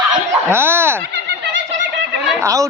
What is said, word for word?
হ্যাঁ আউট।